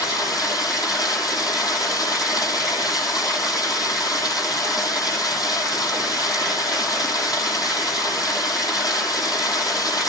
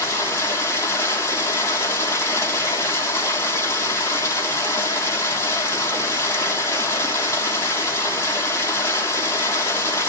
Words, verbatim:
(no speech)